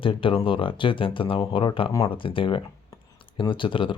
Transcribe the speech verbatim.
ಎಂಟರೊಂದು ರಾಜ್ಯಾದ್ಯಂತ ನಾವು ಹೋರಾಟ ಮಾಡುತ್ತಿದ್ದೇವೆ ಎಂದು ಚಿತ್ರದುರ್ಗ